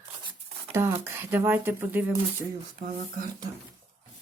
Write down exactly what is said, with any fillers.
Так, давайте подивимося, ой, впала карта.